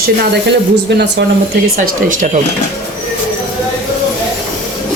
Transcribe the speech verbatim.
সে না দেখালে বুঝবে না ছয় নম্বর থেকে সাইজটা স্টার্ট হবে।